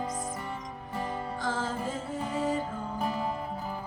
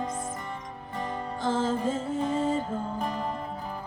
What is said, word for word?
of it all.